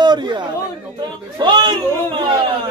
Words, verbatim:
Forma!